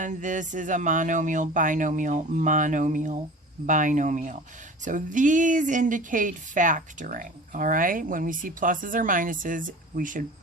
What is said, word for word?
And this is a monomial, binomial, monomial, binomial. So these indicate factoring, all right? When we see pluses or minuses, we should